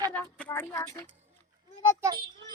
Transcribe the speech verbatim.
गाड़ी आ गई।